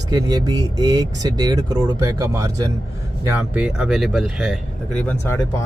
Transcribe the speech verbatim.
इसके लिए भी एक से डेढ़ करोड़ रुपए का मार्जिन यहाँ पे अवेलेबल है। तकरीबन साढ़े पाँच